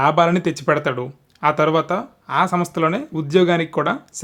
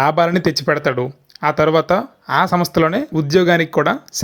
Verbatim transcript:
లాభాలని తెచ్చిపెడతాడు. ఆ తర్వాత ఆ సంస్థలోనే ఉద్యోగానికి కూడా